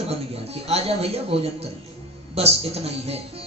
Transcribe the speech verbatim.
बन गया कि आजा भैया भोजन कर ले, बस इतना ही है।